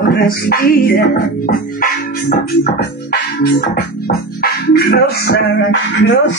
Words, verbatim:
Respira. Closer and closer.